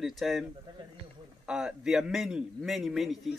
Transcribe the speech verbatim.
The time, uh, there are many, many, many things